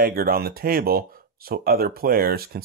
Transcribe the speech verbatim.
staggered on the table so other players can